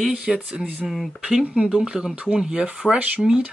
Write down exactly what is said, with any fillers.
Ich jetzt in diesem pinken, dunkleren Ton hier. Fresh Meat